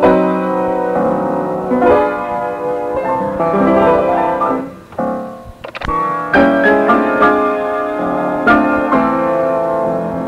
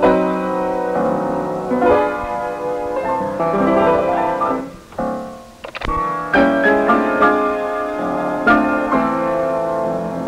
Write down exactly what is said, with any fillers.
(no speech)